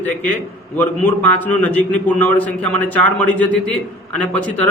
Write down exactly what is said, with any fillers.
કે વર્ગમૂળ પાંચ નો નજીકની પૂર્ણાવર્ત સંખ્યા મને ચાર મળી જતી હતી અને પછી તરત